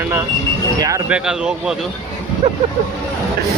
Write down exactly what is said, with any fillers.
ಅಣ್ಣ ಯಾರು ಬೇಕಾದ್ರೂ ಹೋಗ್ಬೋದು.